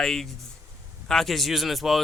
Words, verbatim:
I, Hack is using as well.